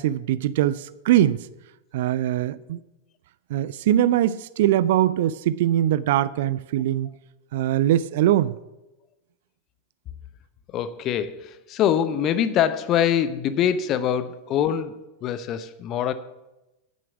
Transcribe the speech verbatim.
digital screens. Uh, uh, Cinema is still about uh, sitting in the dark and feeling uh, less alone. Okay, so maybe that's why debates about old versus modern